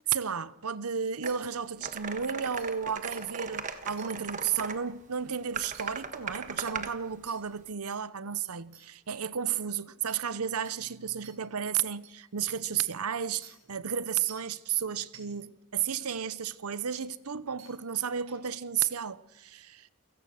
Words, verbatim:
sei lá, pode ele arranjar outra testemunha ou alguém ver alguma introdução, não, não entender o histórico, não é? Porque já não está no local da batidela, pá, não sei. É, é confuso. Sabes que às vezes há estas situações que até aparecem nas redes sociais, eh, de gravações de pessoas que assistem a estas coisas e deturpam porque não sabem o contexto inicial.